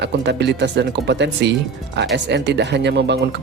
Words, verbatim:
akuntabilitas dan kompetensi, A S N tidak hanya membangun